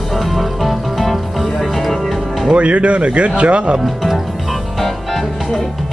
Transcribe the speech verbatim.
Boy, you're doing a good job.